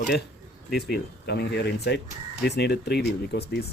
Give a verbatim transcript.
Okay, this wheel coming here inside, this needed three wheel because this